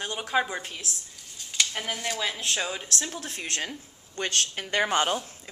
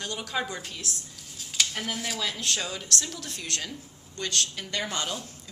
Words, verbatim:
a little cardboard piece. And then they went and showed simple diffusion, which in their model,